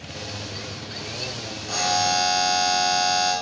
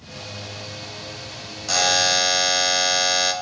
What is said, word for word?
(no speech)